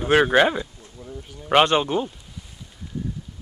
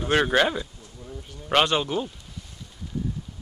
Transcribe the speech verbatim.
You better grab it. Whatever his name is. Ra's al Ghul.